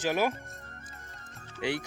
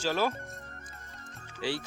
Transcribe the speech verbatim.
চলো এই